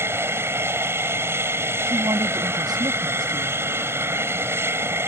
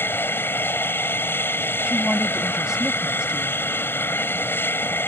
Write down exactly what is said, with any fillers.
He wanted to interfere with you.